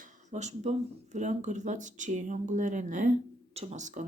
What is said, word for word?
Ոչ մի բան վրան գրված չի, անգլերեն է, չեմ հասկանում։